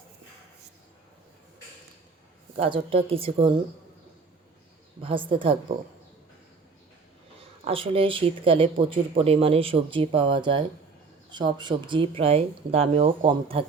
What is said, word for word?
গাজরটা কিছুক্ষণ ভাজতে থাকবো। আসলে শীতকালে প্রচুর পরিমাণে সবজি পাওয়া যায়, সব সবজি প্রায় দামেও কম থাকে।